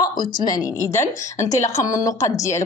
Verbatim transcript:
وثمانين. إذن انطلاقا من النقط ديالك